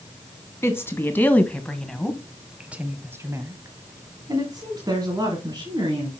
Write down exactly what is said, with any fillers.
It's to be a daily paper, you know, continued Mister Merrick. And it seems there's a lot of machinery in